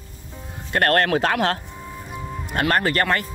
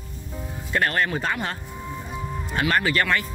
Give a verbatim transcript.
Cái này của em mười tám hả? Anh bán được giá mấy?